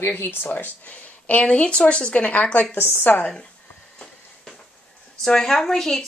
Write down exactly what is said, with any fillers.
your heat source. And the heat source is going to act like the sun. So I have my heat